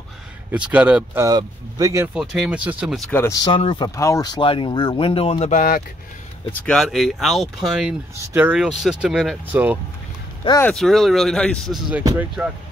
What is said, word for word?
It's got a, a big infotainment system. It's got a sunroof, a power sliding rear window in the back. It's got a Alpine stereo system in it. So yeah, it's really, really nice. This is a great truck.